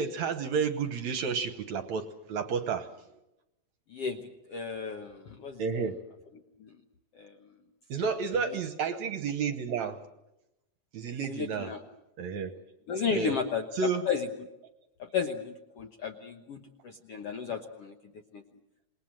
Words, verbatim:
has a very good relationship with Laport Laporta. Yeah, Vic, um, what's his name? Ehen. I forget. Um, It's not it's not it's I think it's a lady now. It's a he's a lady lady now. now. Ehen. Okay. Doesn't really Ehen. matter. So Laporta is a good. Laporta is a good coach. A a good president that knows how to communicate. Definitely.